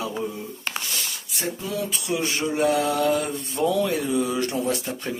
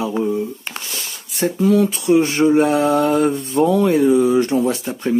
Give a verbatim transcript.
Alors, euh, cette montre, je la vends et euh, je l'envoie cet après-midi.